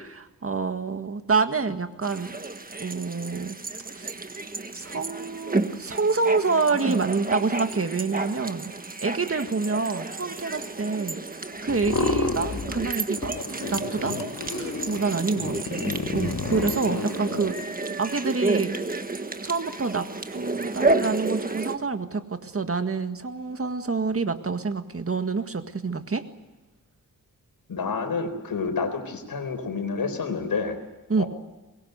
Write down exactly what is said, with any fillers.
어, 나는 약간 어, 성, 성성설이 맞다고 생각해. 왜냐하면 애기들 보면 처음 태어났을 때 그 애기가 그냥 애기가 나쁘다? 어, 난 아닌 것 같아. 어, 그래서 약간 그 아기들이 처음부터 나쁘다라는 건 조금 상상을 못할 것 같아서 나는 성선설이 맞다고 생각해. 너는 혹시 어떻게 생각해? 나는 그 나도 비슷한 고민을 했었는데 응. 어,